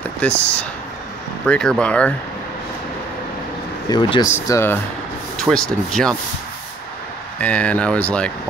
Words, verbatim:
At this breaker bar, it would just uh, twist and jump, and I was like,